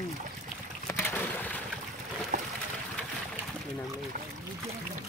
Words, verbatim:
Dinamit.